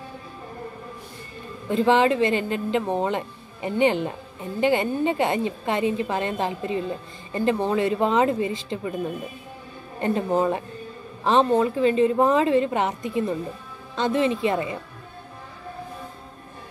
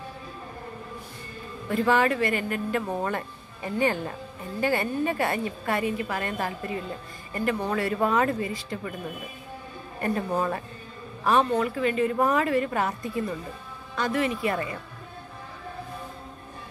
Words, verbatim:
ഒരുപാട് പേര് എൻ്റെ എൻ്റെ മോളെ എന്നെയല്ല എൻ്റെ എൻ്റെ കാര്യം എനിക്ക് പറയാൻ താല്പര്യമില്ല, എൻ്റെ മോളെ ഒരുപാട് പേര് ഇഷ്ടപ്പെടുന്നുണ്ട്. എൻ്റെ മോളെ ആ മോൾക്ക് വേണ്ടി ഒരുപാട് പേര് പ്രാർത്ഥിക്കുന്നുണ്ട്, അതും എനിക്കറിയാം.